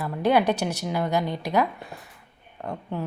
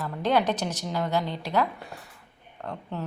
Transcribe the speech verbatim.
అంటే చిన్న చిన్నవిగా నీట్గా